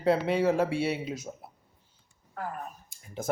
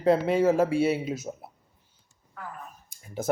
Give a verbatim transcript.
ഇപ്പം എം എയും അല്ല ബി എ ഇംഗ്ലീഷും അല്ല. എൻ്റെ